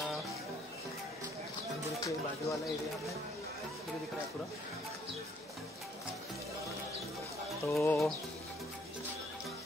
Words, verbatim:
मंदिर के बाजू वाला एरिया में ये दिख रहा है पूरा। तो